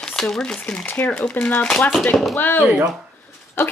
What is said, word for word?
So we're just gonna tear open the plastic. Whoa! There you go.